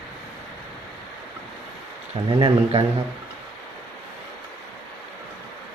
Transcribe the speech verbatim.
กันให้แน่นเหมือนกันครับ